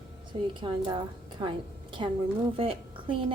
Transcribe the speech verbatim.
So you kind of kind can remove it, clean